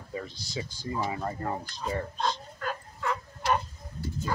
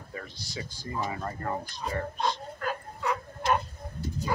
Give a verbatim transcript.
There's a sick sea lion right here on the stairs.